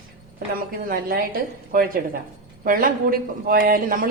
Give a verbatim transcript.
അപ്പം നമുക്കിത് നല്ലതായിട്ട് കുഴച്ചെടുക്കാം. വെള്ളം കൂടി പോയാലും നമ്മൾ